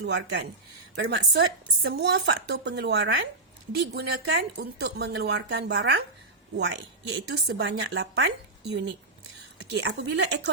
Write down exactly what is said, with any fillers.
keluarkan. Bermaksud semua faktor pengeluaran digunakan untuk mengeluarkan barang Y, iaitu sebanyak lapan unit. Okey, apabila ekonomi